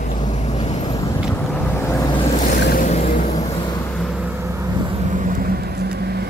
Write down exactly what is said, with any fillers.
(no speech)